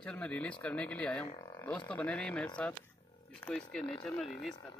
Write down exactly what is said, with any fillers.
Nature में release करने के लिए आया हूँ। दोस्तों बने रहिए मेरे साथ, इसको इसके नेचर में रिलीज़ कर